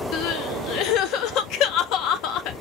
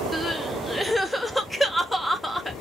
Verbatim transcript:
God.